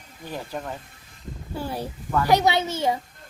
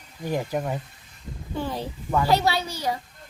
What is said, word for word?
Đi kìa, Trăng ơi. Trăng ơi. Thấy quay đi à?